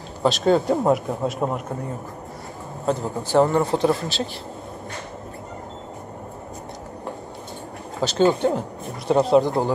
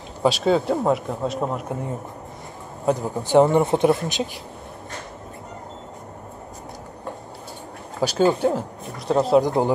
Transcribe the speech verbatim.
Başka yok değil mi marka? Başka markanın yok. Hadi bakalım. Sen onların fotoğrafını çek. Başka yok değil mi? Öbür taraflarda da olabilir.